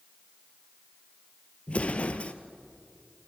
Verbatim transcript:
(no speech)